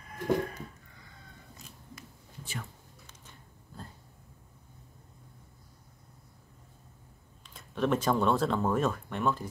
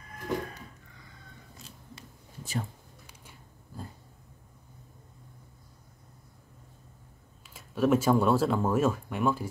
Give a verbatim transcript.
Chồng này. Nó bên trong của nó rất là mới rồi, máy móc thì